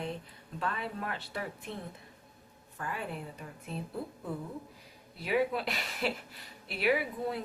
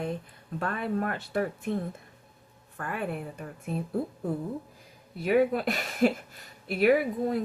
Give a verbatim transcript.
by March thirteenth, Friday the thirteenth, ooh, ooh, you're going you're going